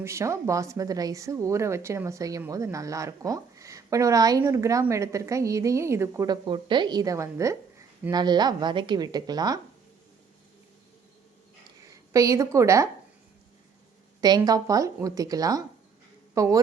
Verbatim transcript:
நிமிஷம் பாஸ்மதி ரைஸு ஊற வச்சு நம்ம செய்யும் போது நல்லாயிருக்கும். இப்போ ஒரு ஐநூறு கிராம் எடுத்திருக்கேன். இதையும் இது கூட போட்டு இதை வந்து நல்லா வதக்கி விட்டுக்கலாம். இப்போ இது கூட தேங்காய் பால் ஊற்றிக்கலாம். இப்போ ஒரு